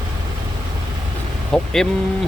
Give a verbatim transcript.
หกเอ็ม